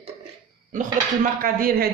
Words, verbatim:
نخلط المقادير هذه